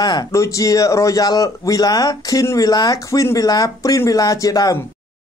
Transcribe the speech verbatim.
โดยเจียรอยัลวิลาคินวิลาควินวิลาปรินวิลาเจดาม